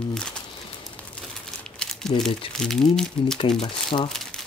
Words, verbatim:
Ini ada cermin, ini kain basah.